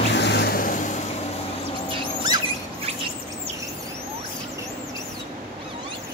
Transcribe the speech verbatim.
(no speech)